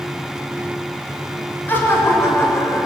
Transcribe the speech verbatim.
(no speech)